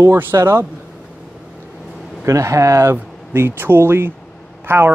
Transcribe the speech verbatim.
door setup. Gonna have the Thule power